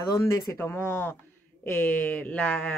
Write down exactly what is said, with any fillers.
donde se tomó eh, la